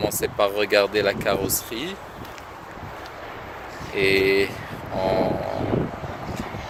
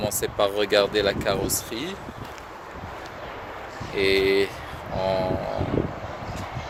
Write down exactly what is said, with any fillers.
commencé par regarder la carrosserie et en,